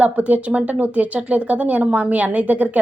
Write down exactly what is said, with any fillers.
అప్పు తీర్చమంటే నువ్వు తీర్చట్లేదు కదా, నేను మా మీ అన్నయ్య దగ్గరికి